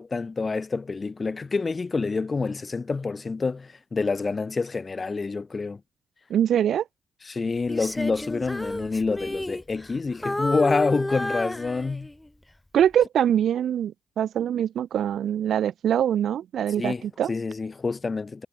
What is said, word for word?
tanto a esta película. Creo que México le dio como el sesenta por ciento de las ganancias generales, yo creo. ¿En serio? Sí, lo, lo subieron en un hilo de los de X. Dije, wow, con razón. Creo que también pasó lo mismo con la de Flow, ¿no? La del sí, gatito. Sí, sí, sí, justamente.